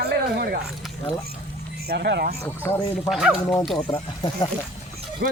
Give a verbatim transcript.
ఒకసారి